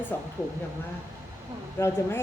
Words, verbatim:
สองถุงอย่างมากเราจะไม่